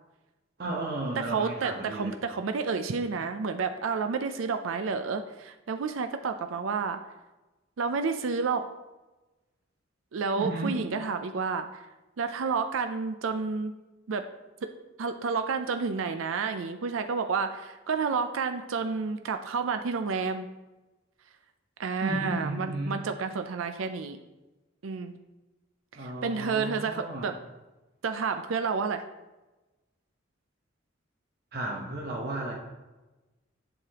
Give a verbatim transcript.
เออเออแต่เขาแต่แล้วไงต่อทีนี้แต่เขาแต่เขาไม่ได้เอ่ยชื่อนะเหมือนแบบอ้าวเราไม่ได้ซื้อดอกไม้เหรอแล้วผู้ชายก็ตอบกลับมาว่าเราไม่ได้ซื้อหรอกแล้วอือหือผู้หญิงก็ถามอีกว่าแล้วทะเลาะกันจนแบบทะทะเลาะกันจนถึงไหนนะอย่างงี้ผู้ชายก็บอกว่าก็ทะเลาะกันจนกลับเข้ามาที่โรงแรมอ่าอืมอืมอืมันมมันจบการสนทนาแค่นี้อืมอ๋เป็นเธอเธออจะแบบจะถามเพื่อนเราว่าอะไรถามเพื่อนเราว่าอะไร